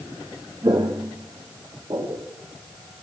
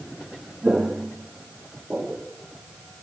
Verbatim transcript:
(no speech)